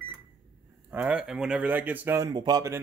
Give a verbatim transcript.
All right, and whenever that gets done, we'll pop it in.